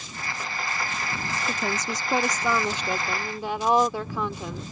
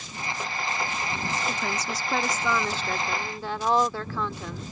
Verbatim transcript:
The prince was quite astonished at them and at all their contents.